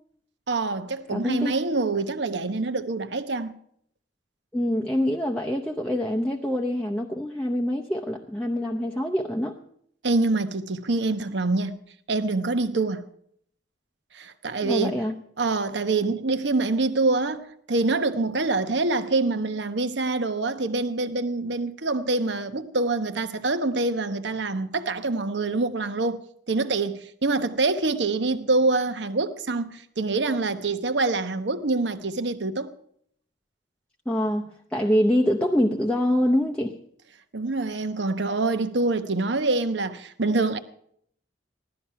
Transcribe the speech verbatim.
Ờ, chắc Cả cũng công hay, ty. mấy người chắc là vậy nên nó được ưu đãi chăng? Ừm, em nghĩ là vậy á, chứ còn bây giờ em thấy tour đi Hàn nó cũng hai mươi mấy triệu lận, hai mươi lăm, hai mươi sáu triệu lận đó. Ê, nhưng mà chị chị khuyên em thật lòng nha, em đừng có đi tour. Tại Ồ vậy vì à? ờ tại vì đi khi mà em đi tour á thì nó được một cái lợi thế là khi mà mình làm visa đồ á thì bên bên bên bên cái công ty mà book tour người ta sẽ tới công ty và người ta làm tất cả cho mọi người luôn một lần luôn thì nó tiện. Nhưng mà thực tế khi chị đi tour Hàn Quốc xong, chị nghĩ rằng là chị sẽ quay lại Hàn Quốc nhưng mà chị sẽ đi tự túc. Ờ, tại vì đi tự túc mình tự do hơn đúng không chị? Đúng rồi em, còn trời ơi đi tour là chị nói với em là bình thường